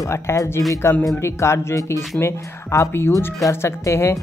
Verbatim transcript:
अट्ठाईस G B का memory card जो है कि इसमें आप यूज कर सकते हैं।